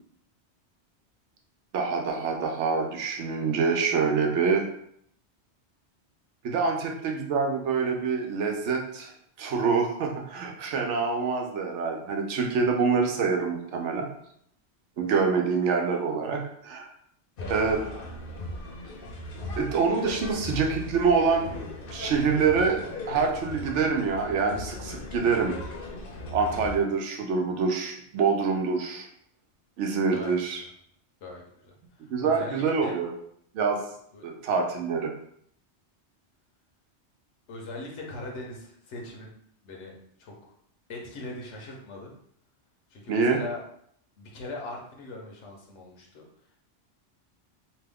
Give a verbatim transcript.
Daha, daha, daha düşününce şöyle bir Bir de Antep'te güzel bir böyle bir lezzet turu fena olmazdı herhâlde. Hani, Türkiye'de bunları sayarım muhtemelen, görmediğim yerler olarak. Eee Evet, onun dışında sıcak iklimi olan şehirlere her türlü giderim ya. Yani sık sık giderim. Antalya'dır, şudur budur, Bodrum'dur, Gayet İzmir'dir. güzel. Gayet güzel. Güzel güzel Özellikle oluyor yaz, ö ııı, tatilleri. özellikle Karadeniz seçimin beni çok etkiledi, şaşırtmadı. Çünkü Niye? mesela bir kere Artvin'i görme şansım olmuştu.